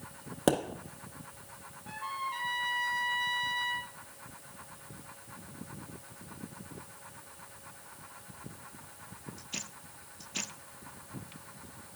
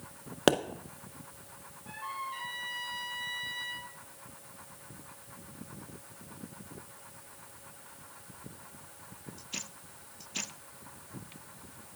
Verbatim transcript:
(no speech)